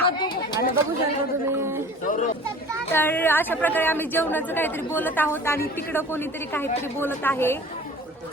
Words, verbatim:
आणि बघू शकता तुम्ही. तर अशा प्रकारे आम्ही जेवणाचं काहीतरी बोलत आहोत आणि तिकडं कोणीतरी काहीतरी बोलत आहे.